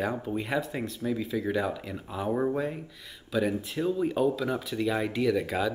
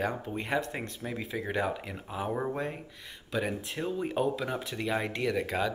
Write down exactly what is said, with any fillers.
out, but we have things maybe figured out in our way. But until we open up to the idea that God